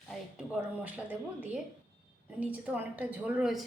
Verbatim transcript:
আর একটু গরম মশলা দেবো, দিয়ে নিচে তো অনেকটা ঝোল রয়েছে,